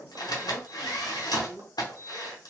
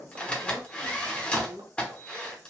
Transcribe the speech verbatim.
Salt,